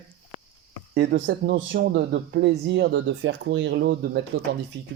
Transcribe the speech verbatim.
Et de cette notion de, de plaisir, de, de faire courir l'autre, de mettre l'autre en difficulté.